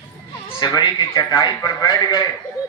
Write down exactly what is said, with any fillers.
सिमरी की चटाई पर बैठ गए।